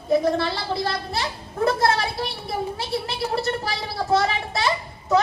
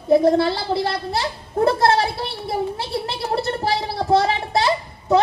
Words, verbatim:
எங்களுக்கு நல்ல முடிவாக்குங்க. குடுக்கற வரைக்கும் இங்க இன்னைக்கு இன்னைக்கு முடிச்சுட்டு போயிருவீங்க போராட்டத்தை.